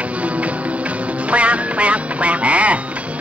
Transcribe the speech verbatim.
À,